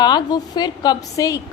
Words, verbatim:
बाद वो फिर कब से